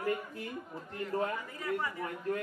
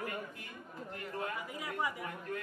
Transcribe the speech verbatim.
Twenty, twenty-dua, twenty-dua.